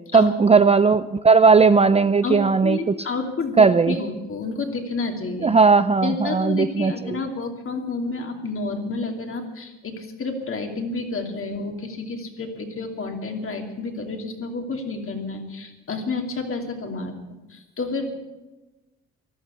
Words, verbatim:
तब घर वालों घर वाले मानेंगे कि हाँ, नहीं आउटपुट कुछ आउटपुट कर दिखे रही। उनको, उनको दिखना चाहिए। हाँ, हाँ, जितना तो हाँ, देखिए, दिखना अगर चाहिए। आप वर्क फ्रॉम होम में आप नॉर्मल, अगर आप एक स्क्रिप्ट राइटिंग भी कर रहे हो, किसी की स्क्रिप्ट लिख रहे हो, कंटेंट राइटिंग भी कर रहे हो जिसमें आपको कुछ नहीं करना है, उसमें अच्छा पैसा कमा रहे हो, तो फिर